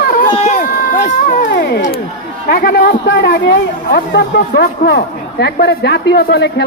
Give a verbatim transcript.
এখানে অফসাইড আগে অত্যন্ত দক্ষ একবারে জাতীয় দলে খেলা।